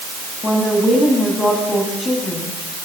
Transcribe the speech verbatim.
When the women have brought forth children,